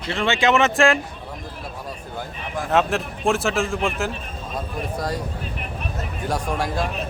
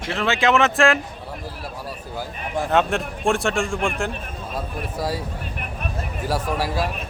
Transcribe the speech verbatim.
লিটন ভাই কেমন আছেন? আলহামদুলিল্লাহ ভালো আছি ভাই। আপনার পরিচয়টা যদি বলতেন। আমার পরিচয় জেলা চুয়াডাঙ্গা।